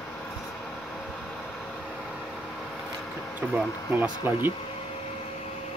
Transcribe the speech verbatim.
Coba untuk melas lagi.